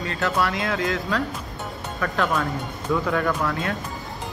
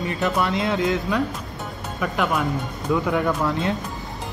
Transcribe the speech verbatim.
मीठा पानी है और ये इसमें खट्टा पानी है, दो तरह का पानी है।